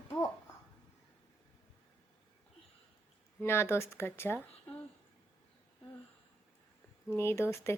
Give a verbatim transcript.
నా దోస్త్ కచ్చా నీ దోస్తే